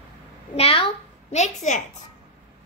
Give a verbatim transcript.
Now, mix it.